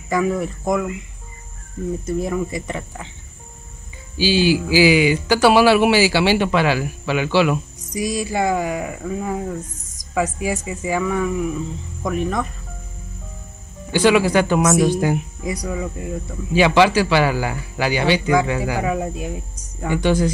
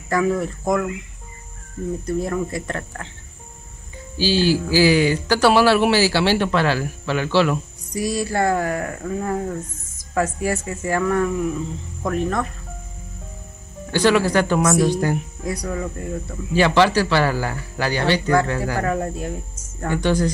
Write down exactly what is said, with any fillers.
afectando del colon y me tuvieron que tratar. ¿Y eh, está tomando algún medicamento para el, para el colon? Sí, la, unas pastillas que se llaman Colinor. Eso es lo que está tomando sí, usted. Eso es lo que yo tomo. Y aparte para la, la diabetes, aparte ¿verdad? Para la diabetes. Ah. Entonces